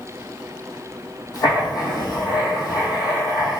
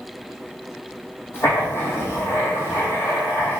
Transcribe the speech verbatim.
(no speech)